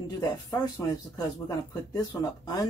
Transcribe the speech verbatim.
do that first one is because we're going to put this one up under